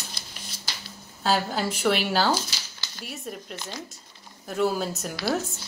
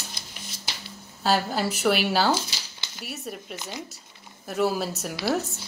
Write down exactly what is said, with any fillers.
I am showing now. These represent Roman symbols.